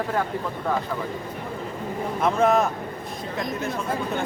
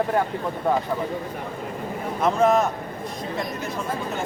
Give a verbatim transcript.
আপনি কতটা আশাবাদী? আমরা শিক্ষার্থীদের সর্বপ্রথম